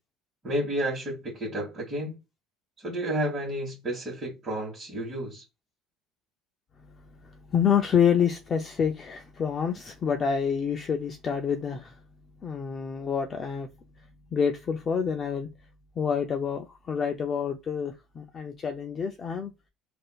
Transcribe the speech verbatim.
Maybe I should pick it up again. So, do you have any specific prompts you use? Not really specific prompts, but I usually start with the um, what I am grateful for. Then I will write about write about uh, any challenges I am